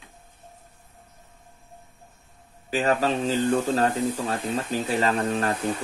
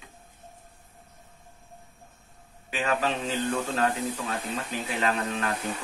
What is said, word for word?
Okay, habang niluluto natin itong ating matling, kailangan natin